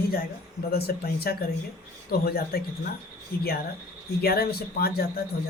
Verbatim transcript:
नहीं जाएगा, बगल से पैंचा करेंगे तो हो जाता है कितना, ग्यारह। ग्यारह में से पाँच जाता है तो हो जाता है